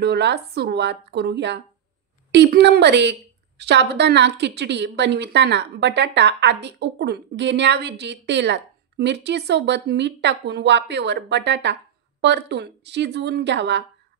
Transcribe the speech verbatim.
व्हिडिओला सुरुवात करूया। टिप नंबर एक, साबुदाणा खिचडी बनविताना बटाटा आधी उकडून घेण्याऐवजी तेलात मिरची सोबत मीठ टाकून वाफेवर बटाटा परतून शिजवून घ्यावा